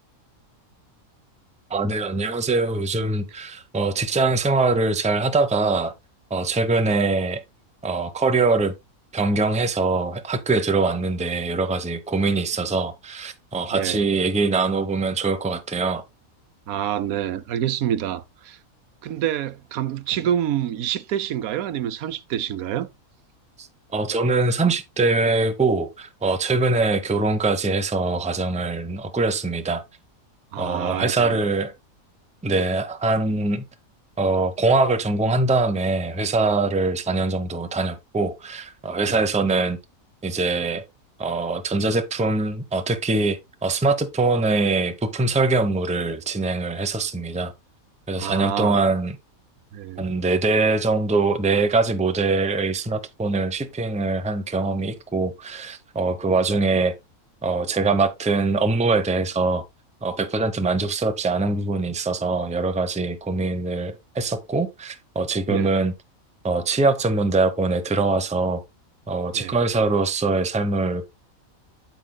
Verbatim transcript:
아, 네, 안녕하세요. 요즘 어, 직장 생활을 잘 하다가 어, 최근에 어, 커리어를 변경해서 학교에 들어왔는데 여러 가지 고민이 있어서 어, 같이 네. 얘기 나눠보면 좋을 것 같아요. 아, 네. 알겠습니다. 근데 감- 지금 이십 대신가요? 아니면 삼십 대신가요? 어, 저는 삼십 대고 최근에 결혼까지 해서 가정을 어, 꾸렸습니다. 어, 아, 네. 회사를 네, 한, 어, 공학을 전공한 다음에 회사를 사 년 정도 다녔고, 어, 네. 회사에서는 이제, 어, 전자제품, 어, 특히, 어, 스마트폰의 부품 설계 업무를 진행을 했었습니다. 그래서 사 년 아, 동안 네. 한 네 대 정도, 네 가지 모델의 스마트폰을 shipping을 한 경험이 있고, 어, 그 와중에, 어, 제가 맡은 업무에 대해서 어, 백 퍼센트 만족스럽지 않은 부분이 있어서 여러 가지 고민을 했었고, 어, 네. 지금은 어, 치의학 전문대학원에 들어와서 어, 네. 치과의사로서의 삶을